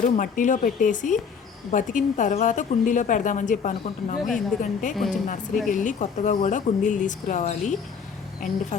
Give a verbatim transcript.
మట్టిలో పెట్టేసి బతికిన తర్వాత కుండీలో పెడదామని చెప్పి అనుకుంటున్నాము. ఎందుకంటే కొంచెం నర్సరీకి వెళ్ళి కొత్తగా కూడా కుండీలు తీసుకురావాలి. అండ్